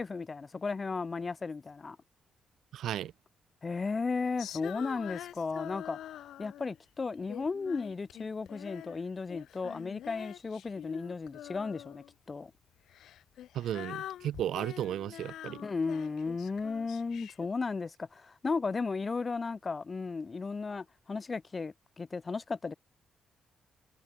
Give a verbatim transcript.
フみたいな、そこら辺は間に合わせるみたいな。はい。へえ、そうなんですか。なんか、やっぱりきっと日本にいる中国人とインド人とアメリカにいる中国人とインド人って違うんでしょうね、きっと。多分、結構あると思いますよ、やっぱり。うーん、そうなんですか。なんかでもいろいろなんか、うん、いろんな話が聞け聞けて楽しかったです。